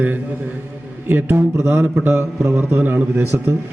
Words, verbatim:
ഏറ്റവും പ്രധാനപ്പെട്ട പ്രവർത്തകനാണ് വിദേശത്ത്.